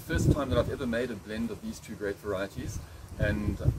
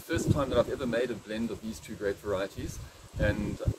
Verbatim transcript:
First time that I've ever made a blend of these two grape varieties, and